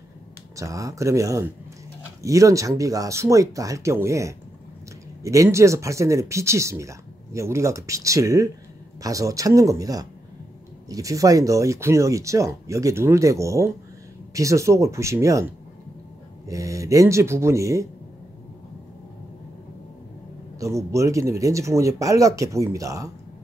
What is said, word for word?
자, 그러면 이런 장비가 숨어있다 할 경우에 렌즈에서 발생되는 빛이 있습니다. 우리가 그 빛을 봐서 찾는 겁니다. 이게 뷰파인더 이 군역 있죠? 여기에 눈을 대고 빛을 쏘고 보시면 예, 렌즈 부분이 너무 멀기 때문에 렌즈 부분이 빨갛게 보입니다.